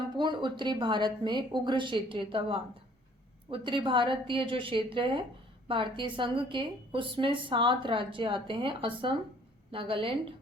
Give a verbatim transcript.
संपूर्ण उत्तरी भारत में उग्र क्षेत्रीयतावाद। उत्तरी भारतीय जो क्षेत्र है भारतीय संघ के, उसमें सात राज्य आते हैं, असम, नागालैंड,